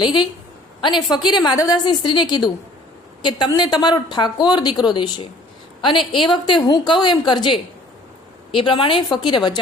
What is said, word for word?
લઈ ગઈ અને ફકીરે માધવદાસની સ્ત્રીને કીધું કે તમને તમારો ઠાકોર દીકરો દેશે અને એ વખતે હું કહું એમ કરજે. એ પ્રમાણે ફકીરે વચન